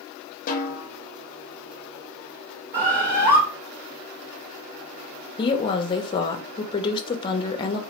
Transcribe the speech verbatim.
He it was, they thought, who produced the thunder and the